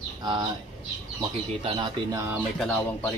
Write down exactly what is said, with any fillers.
uh, makikita natin na may kalawang pa rin